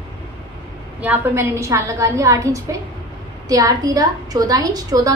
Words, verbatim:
यहाँ पर मैंने निशान लगा लिया आठ इंच पे। तैयार तीरा चौदह इंच, चौदह